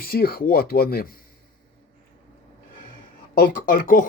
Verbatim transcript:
всіх от вони. Алкоголь.